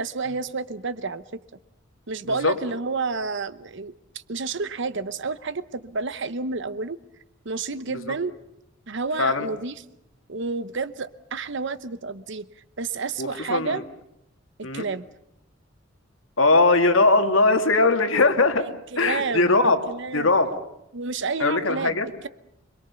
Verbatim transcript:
الأسواق هي سواقة البدري على فكرة. مش بقولك اللي بالظبط. هو مش عشان حاجة، بس أول حاجة بتبقى لاحق اليوم من أوله، نشيط بالظبط. جدا، هوا فعلا. نظيف، وبجد أحلى وقت بتقضيه. بس أسوأ وخصوصا. حاجة مم. الكلاب. اه يا الله يا سيدي اقول لك. دي الكلاب رعب، دي الكلاب رعب. ومش أي اقول نوع لك على كلاب، حاجه. الكلاب